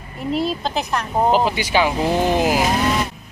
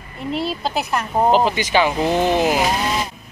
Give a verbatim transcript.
Ini petis kangkung. Oh, petis kangkung. Ya.